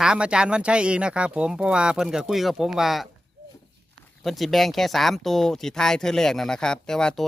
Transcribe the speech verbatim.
ถามอาจารย์วันชัยเองนะครับผมเพราะว่าเพิ่นก็คุยกับผมว่าเพิ่นสิแบ่งแค่สามตัวที่ทายเธอแรกน่ะนะครับแต่ว่าตัว